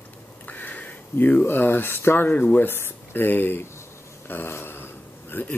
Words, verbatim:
You uh, started with a uh,